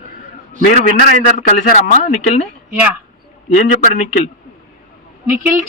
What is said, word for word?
మీరు విన్నర్ అయిన తర్వాత కలిసారమ్మా నిఖిల్ని? యా. ఏం చెప్పాడు నిఖిల్? నిఖిల్